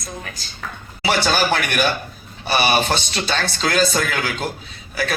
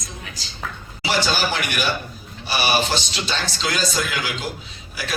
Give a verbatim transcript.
ತುಂಬಾ ಚೆನ್ನಾಗಿ ಮಾಡಿದೀರಾ. ಫಸ್ಟ್ ಥ್ಯಾಂಕ್ಸ್ ಕವಿರಾಜ್ ಸರ್ ಹೇಳ್ಬೇಕು.